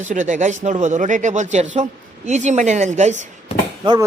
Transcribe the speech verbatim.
ಇರುತ್ತೆ ಗೈಸ್. ನೋಡ್ಬೋದು rotatable chairs, easy maintenance guys. ನೋಡ್ಬೋದು